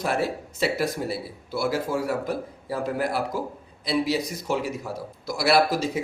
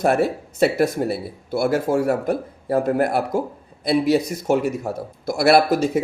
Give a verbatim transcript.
सारे सेक्टर्स मिलेंगे। तो अगर फॉर एग्जांपल यहाँ पे मैं आपको एन बी एफ सीज खोल के दिखाता हूँ, तो अगर आपको दिखेगा